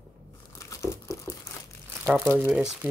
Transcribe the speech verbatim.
copper U S B